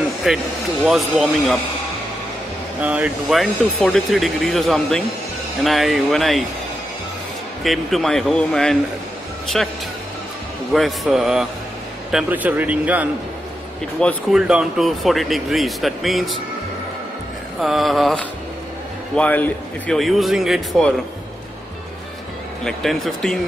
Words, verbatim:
It was warming up. Uh, it went to forty-three degrees or something, and I when I came to my home and checked with uh, temperature reading gun, it was cooled down to forty degrees. That means uh, while if you're using it for like ten fifteen